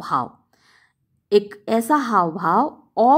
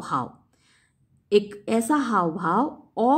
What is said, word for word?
भाव, एक ऐसा हाव भाव